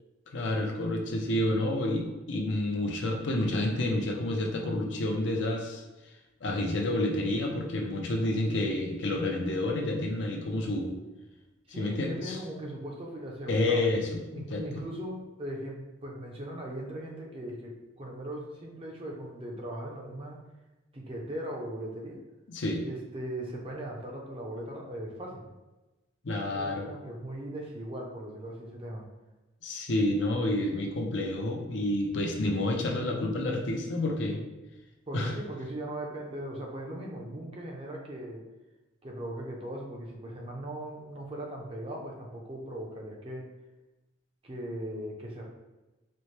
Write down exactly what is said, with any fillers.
Claro, el cobro excesivo, ¿no? Y, y mucha, pues mucha gente denuncia como cierta corrupción de esas agencias de boletería, porque muchos dicen que, que los revendedores ya tienen ahí como su, ¿sí me Sí, ya tienen como entiendes? presupuesto fi- asegurado. Eso, In- ya te- incluso, eh, gen- pues mencionan ahí entre gente que, es que con el mero simple hecho de, con- de trabajar en la misma tiquetera o boletería, sí, este, se pueden levantar la, la boleta eh, fácil. Entonces, claro. como que es muy desigual, por decirlo así, ese tema. Sí, no, y es muy complejo y pues ni modo de echarle la culpa al artista porque Porque sí, porque eso ya no depende, o sea, pues es lo mismo, el boom que genera que, que provoca que todo eso, porque si pues el man no, no fuera tan pegado, pues tampoco provocaría que, que, que se